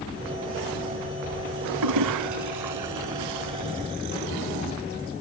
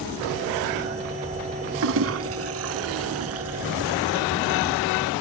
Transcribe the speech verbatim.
(no speech)